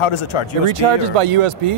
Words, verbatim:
How does it charge? It recharges by U S B.